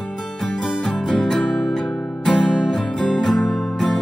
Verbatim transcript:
(no speech)